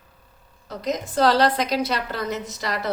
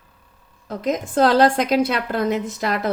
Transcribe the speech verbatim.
Okay, so అలా second chapter అనేది start అవుతుంది.